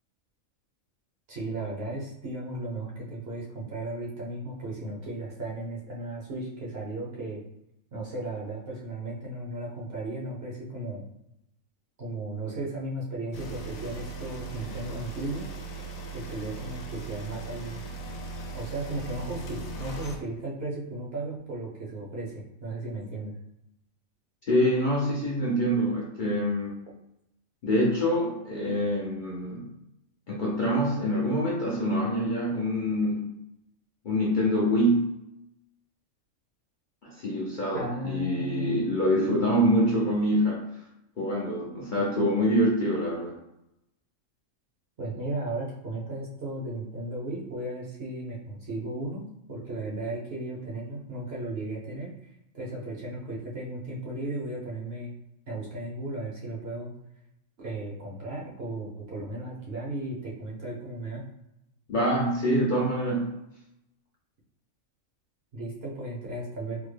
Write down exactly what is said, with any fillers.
Sí, la verdad es, digamos, lo mejor que te puedes comprar ahorita mismo, pues si no quieres gastar en esta nueva Switch que salió, que no sé, la verdad personalmente no, no la compraría, no ofrece como, como, no sé, esa misma experiencia que ofrecían estos Nintendo antiguos, que se ve como que se matan, o sea, como que no justi- no se justifica el precio que uno paga por lo que se ofrece, no sé si me entiendes. Sí, no, sí, sí, te entiendo. Este, de hecho, em, encontramos en algún momento, hace unos años ya, un, un Nintendo Wii así usado Ah, y lo disfrutamos mucho con mi hija jugando. O sea, estuvo muy divertido, la verdad. pues mira, ahora que comentas esto de Nintendo Wii, voy a ver si me consigo uno, porque la verdad he querido tenerlo, nunca lo llegué a tener. Entonces, aprovechando que ahorita tengo un tiempo libre, voy a ponerme a buscar en Google a ver si lo puedo eh, comprar o, o por lo menos alquilar y te comento a ver cómo me va. Va, sí, de todas maneras. Listo, pues entonces hasta luego.